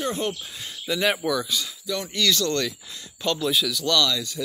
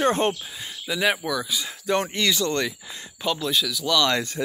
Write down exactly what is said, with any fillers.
sure hope the networks don't easily publish his lies.